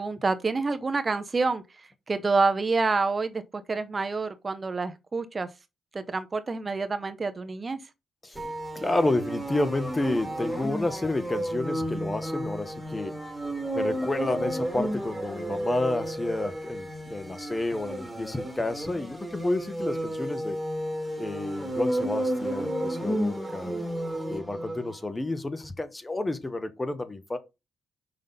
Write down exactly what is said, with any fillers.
Pregunta, ¿tienes alguna canción que todavía hoy, después que eres mayor, cuando la escuchas, te transportas inmediatamente a tu niñez? Claro, definitivamente tengo una serie de canciones que lo hacen, ahora sí que me recuerdan esa parte cuando mi mamá hacía el, el aseo, la limpieza en casa, y yo creo que puedo decir que las canciones de eh, Joan Sebastián, Rocío Dúrcal, eh, Marco Antonio Solís, son esas canciones que me recuerdan a mi infancia